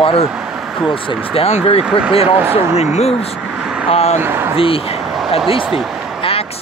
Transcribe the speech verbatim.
Water cools things down very quickly. It also removes um, the, at least the